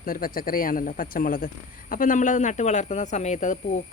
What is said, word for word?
ഒരു പച്ചക്കറിയാണല്ലോ പച്ചമുളക്. അപ്പോൾ നമ്മളത് നട്ട് വളർത്തുന്ന സമയത്ത് അത് പൂ